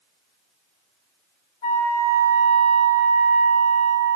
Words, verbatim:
(no speech)